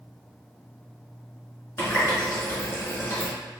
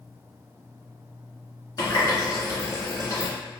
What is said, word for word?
(no speech)